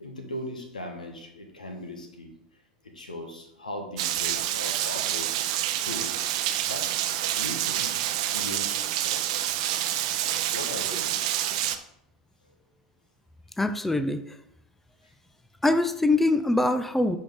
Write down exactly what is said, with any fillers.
If the tone is damaged, it can be risky. It shows how the brain operates fully, but needs to be used correctly. What are your views? Absolutely. I was thinking about how